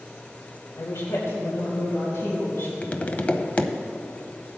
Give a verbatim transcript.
I wish Hepzibah got hold of our tea, or she